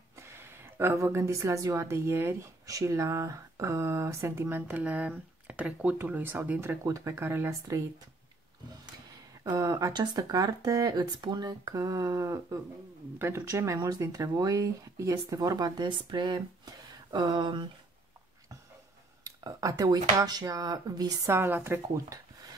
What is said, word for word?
Vă gândiți la ziua de ieri și la uh, sentimentele trecutului sau din trecut pe care le-ați trăit. Uh, această carte îți spune că uh, pentru cei mai mulți dintre voi este vorba despre uh, a te uita și a visa la trecut.